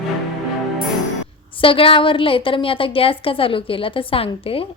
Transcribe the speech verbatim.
सगळं आवरलंय तर मी आता गॅस का चालू केला तर सांगते.